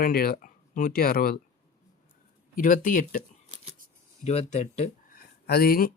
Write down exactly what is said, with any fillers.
വേണ്ടി എഴുതാം. നൂറ്റി അറുപത് ഇരുപത്തി എട്ട് ഇരുപത്തെട്ട് അത് കഴിഞ്ഞ്